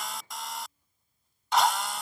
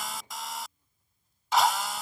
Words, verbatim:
(no speech)